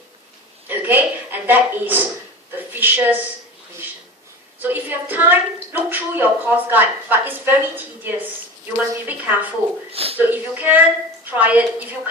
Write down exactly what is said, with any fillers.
Okay, and that is the Fisher's equation. So if you have time, look through your course guide, but it's very tedious. You must be very careful. So if you can, try it. If you